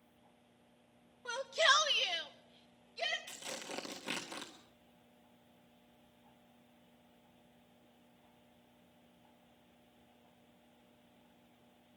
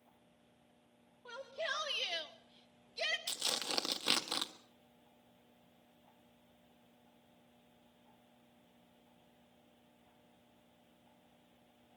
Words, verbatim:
We'll kill you! Get...